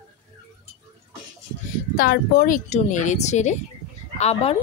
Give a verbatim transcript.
তারপর একটু নেড়ে ছেড়ে আবারও